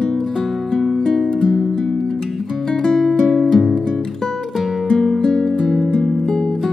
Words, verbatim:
(no speech)